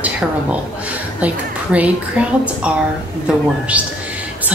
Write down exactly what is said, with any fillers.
terrible. Like, parade crowds are the worst.